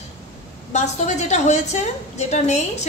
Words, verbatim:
বাস্তবে যেটা হয়েছে যেটা নেই